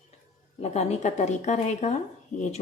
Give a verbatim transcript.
लगाने का तरीका रहेगा ये जो